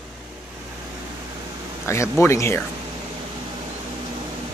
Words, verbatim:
I have boarding here.